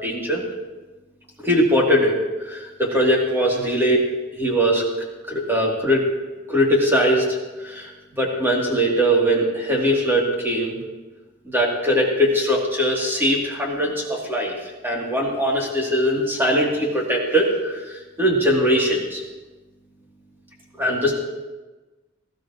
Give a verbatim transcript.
region. He reported it. The project was delayed. He was cr- uh, crit- criticized, but months later, when heavy flood came, that corrected structure saved hundreds of lives, and one honest decision silently protected, you know, generations. And this